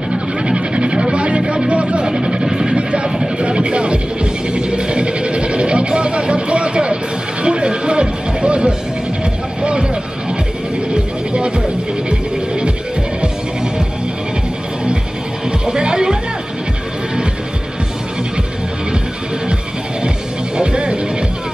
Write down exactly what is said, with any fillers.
Everybody come closer. Put that down. Come closer, come closer. Put it, put it, closer. Come closer. Come closer. Okay, are you ready? Okay.